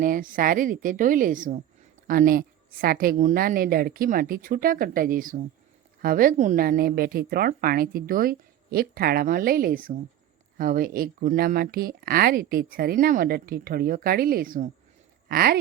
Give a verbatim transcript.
ને સારી રીતે ધોઈ લઈશું અને સાથે ગુંદાને ડળકીમાંથી છૂટા કરતા જઈશું। હવે ગુંદાને બેથી ત્રણ પાણીથી ધોઈ એક થાળામાં લઈ લઈશું। હવે એક ગુંદામાંથી આ રીતે છરીના મદદથી ઠળિયો કાઢી લઈશું। આ